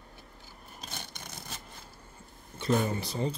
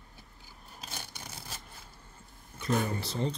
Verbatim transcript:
klejącą.